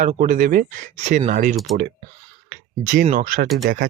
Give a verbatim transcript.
করে দেবে সে নারীর উপরে। যে নকশাটি দেখা